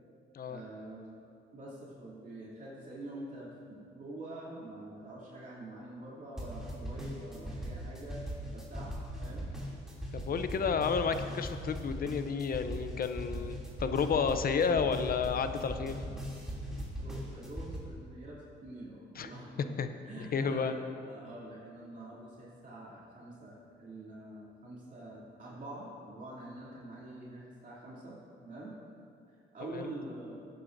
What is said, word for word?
اه. آه بس ف... يعني تخيل تسألني وانت في- جوه ما, ما تعرفش حاجة عن المعالم بره، ولا عن دبي، ولا أي حاجة، مرتاح فاهم. طب قول لي كده، عملوا معاك إيه في الكشف الطبي والدنيا دي؟ يعني كان تجربة سيئة ولا عدت على خير؟ تجربة تجربة إن هي بتنين أوي النهاردة. ليه بقى؟ أنا أقول لك، أنا النهاردة صحيت الساعة خمسة، ال خمسة أربعة أربعة، لأن أنا كان معادي هناك الساعة خمسة تمام. طب حلو. أول